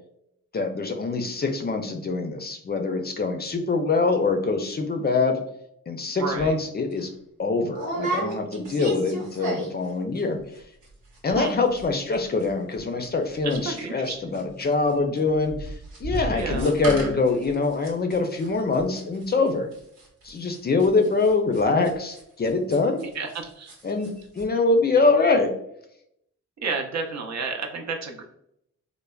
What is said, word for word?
that there's only six months of doing this, whether it's going super well or it goes super bad. In six Right. months, it is over. Like, I don't have to Remarque deal with it existe sur until the feuille. following year. And that helps my stress go down, 'cause when I start That's feeling pretty stressed interesting. about a job I'm doing, yeah, I can Yeah. look at it and go, "You know, I only got a few more months and it's over. So just deal with it, bro, relax, get it done, Yeah. and, you know, we'll be alright." Yeah, definitely. I I think that's a gr